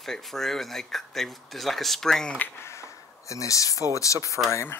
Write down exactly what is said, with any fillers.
fit through, and they they there's like a spring in this forward subframe